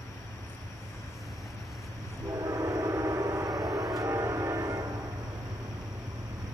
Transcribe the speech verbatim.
(no speech)